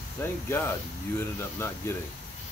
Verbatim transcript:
Thank God you ended up not getting